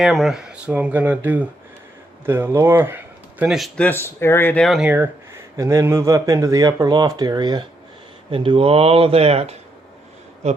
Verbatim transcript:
camera, so I'm gonna do the lower, finish this area down here, and then move up into the upper loft area and do all of that